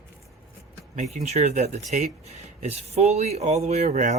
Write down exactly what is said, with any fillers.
making sure that the tape is fully all the way around.